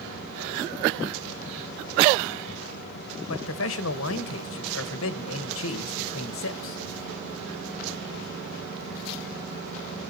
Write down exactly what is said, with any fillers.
But professional wine tasters are forbidden any cheese between sips.